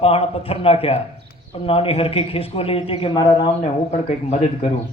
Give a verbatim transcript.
પહાડ પથ્થર નાખ્યા, પણ નાની હરખી ખિસકો લીધી કે મારા રામને હું પણ કંઈક મદદ કરું.